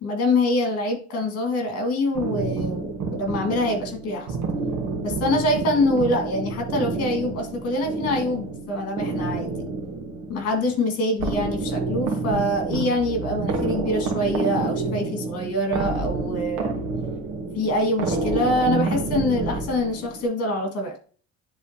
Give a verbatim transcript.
مادام هي العيب كان ظاهر قوي و... ولما اعملها هيبقى شكلي احسن. بس انا شايفه انه لا، يعني حتى لو في عيوب، اصل كلنا فينا عيوب فمادام احنا عادي، محدش مثالي يعني في شكله. فايه يعني يبقى مناخيري كبيره شويه او شفايفي صغيره او في اي مشكله؟ انا بحس ان الاحسن ان الشخص يفضل على طبيعته.